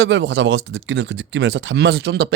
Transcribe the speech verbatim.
별 과자 먹었을 때 느끼는 그 느낌에서 단맛을 좀 더